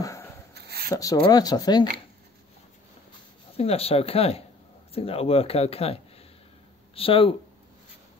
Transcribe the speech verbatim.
That's all right, I think. I think that's okay. I think that'll work okay. So